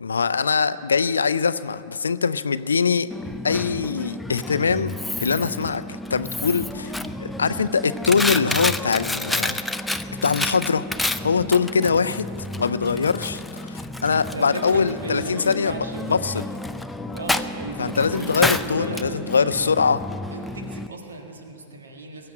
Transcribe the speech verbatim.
ما هو انا جاي عايز اسمع، بس انت مش مديني اي اهتمام في اللي انا اسمعك. انت بتقول، عارف انت التون اللي هو بتاع بتاع المحاضرة، هو تون كده واحد ما بيتغيرش. انا بعد اول ثلاثين ثانية ب- بفصل. فانت لازم تغير التون، لازم تغير السرعة.